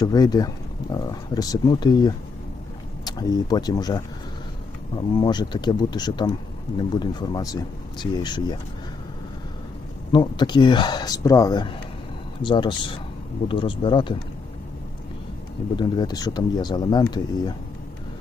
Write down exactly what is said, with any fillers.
вийде розсипнути її, і потім вже може таке бути, що там не буде інформації цієї, що є. Ну, такі справи. Зараз буду розбирати і будемо дивитися, що там є за елементи, і